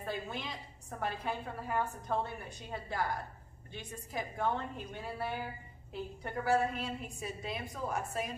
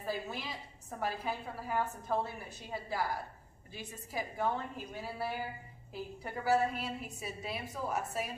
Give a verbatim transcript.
They went, somebody came from the house and told him that she had died. But Jesus kept going. He went in there. He took her by the hand. He said, "Damsel, I say unto